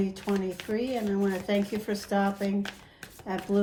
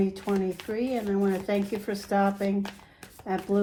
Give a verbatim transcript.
twenty twenty-three, and I want to thank you for stopping at Blue